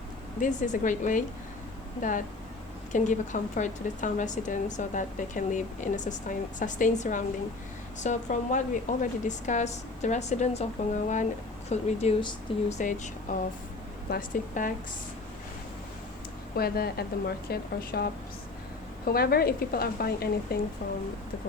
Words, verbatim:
This is a great way that can give a comfort to the town residents so that they can live in a sustain, sustained surrounding. So from what we already discussed, the residents of Bengawan could reduce the usage of plastic bags, whether at the market or shops. However, if people are buying anything from the